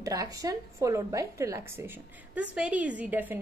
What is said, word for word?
contraction followed by relaxation. This is very easy definition.